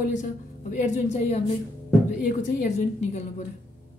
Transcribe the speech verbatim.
छ अब एडजोइन्ट चाहियो हामीलाई, ए को चाहिँ एडजोइन्ट निकाल्नु पर्यो।